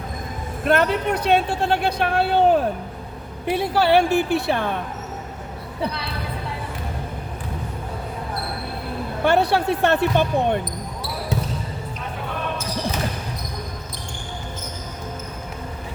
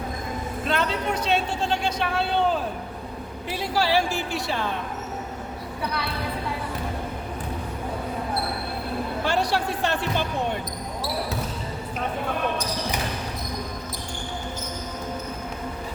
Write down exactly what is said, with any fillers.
Grabe porsyento talaga siya ngayon. Feeling ko M V P siya. Para siyang si Sassy Papon.